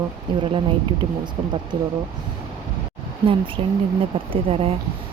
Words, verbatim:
ಇವರೆಲ್ಲ night duty ಮುಗಿಸ್ಕೊಂಡು ಬರ್ತಿರೋರು. ನನ್ನ ಫ್ರೆಂಡ್ ಇಂದ ಬರ್ತಿದ್ದಾರೆ.